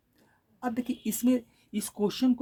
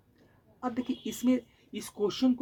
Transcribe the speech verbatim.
अब देखिए इसमें इस क्वेश्चन